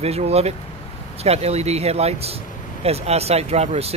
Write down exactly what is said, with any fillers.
Visual of it. It's got L E D headlights, has eyesight driver assist.